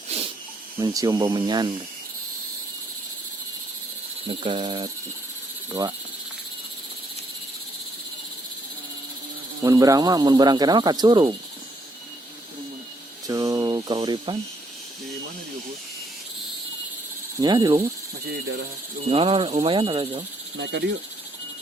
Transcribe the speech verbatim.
mencium bau menyan dekat doa. Mun berang mah mun berang kena mah kacurug. Cuk kahuripan. Di mana di luhur? Ya di luhur. Masih di daerah luhur. Ya lumayan ada jauh. Naik ka dieu.